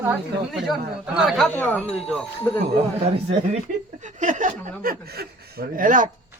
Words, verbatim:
સમજી જો તમારે ખાતું સમજી જો બધા કરી છે એલા